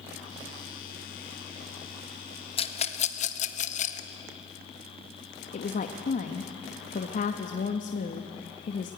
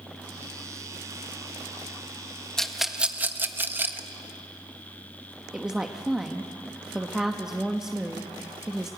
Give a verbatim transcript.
It was like flying, for the path was worn smooth. It was